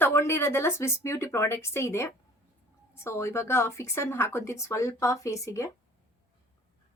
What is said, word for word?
ತೊಗೊಂಡಿರೋದೆಲ್ಲ Swiss beauty ಪ್ರಾಡಕ್ಟ್ಸೇ ಇದೆ. So ಇವಾಗ ಫಿಕ್ಸನ್ನು ಹಾಕೊತೀನಿ ಸ್ವಲ್ಪ ಫೇಸಿಗೆ.